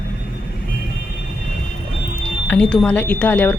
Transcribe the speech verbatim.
आणि तुम्हाला इथं आल्यावर